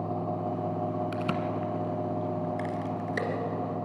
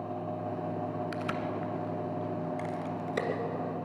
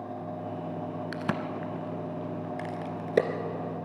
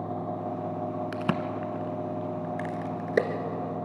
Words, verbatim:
(no speech)